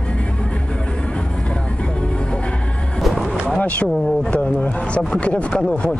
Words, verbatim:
Grabe. Ah, chuva voltando, só porque eu queria ficar no ônibus.